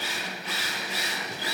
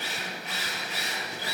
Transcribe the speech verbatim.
(no speech)